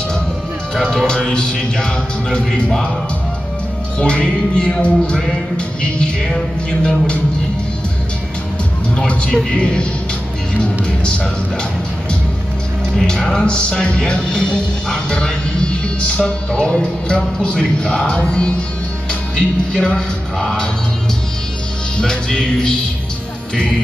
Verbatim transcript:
которые сидят на грибах, курение уже ничем не навредит. Но тебе, юное создание, я советую ограничиться только пузырьками и пирожками. Надеюсь, ты